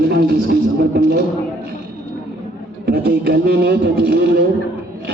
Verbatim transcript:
తీసుకున్న సందర్భంలో ప్రతి గల్లీలో ప్రతి ఊళ్ళో